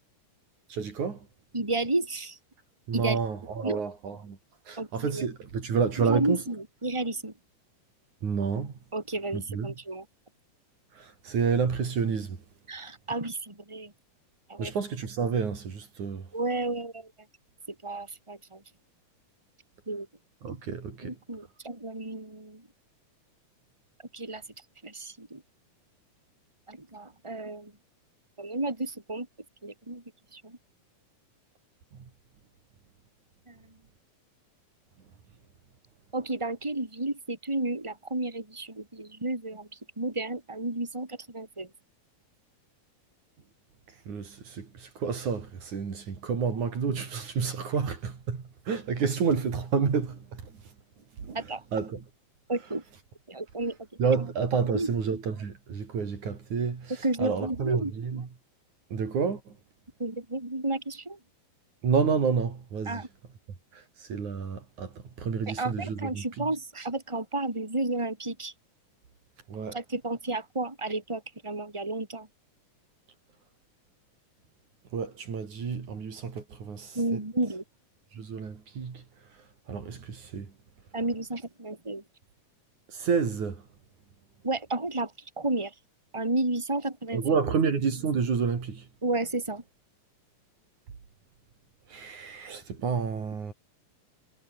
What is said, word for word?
Tu as dit quoi? Idéalisme? Idéalisme. Non, oh là là, oh non. En fait, c'est. Ok. Mais tu veux la, tu veux la réponse? Irréalisme. Irréalisme. Non, Ok, vas-y, non c'est bon, plus. tu vois. C'est l'impressionnisme. Ah oui, c'est vrai. Ah Mais je ouais. pense que tu le savais, hein, c'est juste. euh, Ouais, ouais, ouais, ouais. C'est pas, c'est pas grave. Et Ok, ok. du coup, euh, ok, là, c'est trop facile. Attends, euh, donne-moi deux secondes parce qu'il y a pas mal de questions. Euh, Ok, dans quelle ville s'est tenue la première édition des Jeux olympiques modernes en mille huit cent quatre-vingt-seize? Je- C'est c'est- c'est quoi ça, frère? C'est une, c'est une commande McDo, tu, tu me sors quoi, frère? La question, elle fait trois mètres. Attends, Attends. ok. On est, ok, c'est bon. Là, attends, attends, c'est bon, j'ai entendu. J'ai quoi? J'ai capté. Faut que je Alors, la première redise, ville. De quoi? faut que je redise ma question? Non, non, non, non, vas-y. Ah, C'est la. Attends, première mais édition en des fait, Jeux quand tu Olympiques. penses, en fait, quand on parle des Jeux olympiques, Ouais. ça te fait penser à quoi à l'époque, vraiment, il y a longtemps? Ouais, tu m'as dit en Une mille huit cent quatre-vingt-sept, ville, Jeux Olympiques. Alors, est-ce que c'est en mille huit cent quatre-vingt-seize. seize? Ouais, en fait, la toute première, en En gros, la mille huit cent quatre-vingt-seize. première édition des Jeux Olympiques. Ouais, c'est ça. C'était pas un.